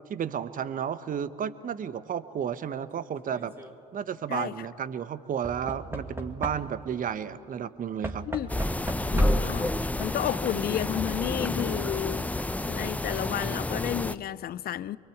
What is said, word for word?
ที่เป็น สอง ชั้นเนาะ ก็คือก็น่าจะอยู่กับครอบครัว ใช่ไหม แล้วก็คงจะแบบน่าจะสใชบ่ายดีค่นะ ะ การอยู่กับครอบครัว แล้วมันเป็นบ้านแบบใหญ่ ๆ อะ ระดับหนึ่งเลยครับ อืม ก็อบอุ่น มันก็อบอุ่นดีอะคุณ Tony คือในแต่ละวันเราก็ได้มีการสังสรรค์